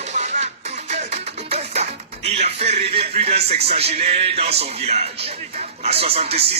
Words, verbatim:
Il a fait rêver plus d'un sexagénaire dans son village. À soixante-six